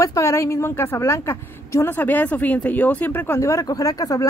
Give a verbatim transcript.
puedes pagar ahí mismo en Casablanca. Yo no sabía eso, fíjense, yo siempre cuando iba a recoger a Casablanca